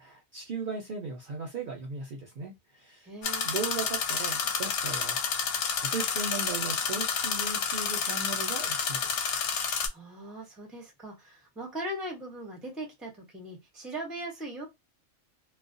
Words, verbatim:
地球外生命を探せが読みやすいですね。動画だったら、ジャスターは仮説問題の公式 ユーチューブ チャンネルがおすすめです。ああ、そうですか。わからない部分が出てきたときに調べやすいよ